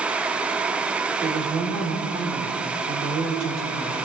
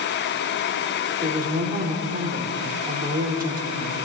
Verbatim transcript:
It was one of a kind, a loyal gentleman.